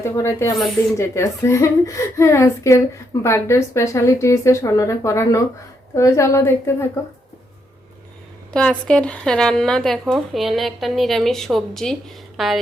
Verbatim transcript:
পড়াইতে আমার দিন যেতে আছে। আজকের বার্থডে স্পেশালিটি হচ্ছে সোনরে পড়ানো। তো চলো দেখতে থাকো। তো আজকের রান্না দেখো, এখানে একটা নিরামিষ সবজি আর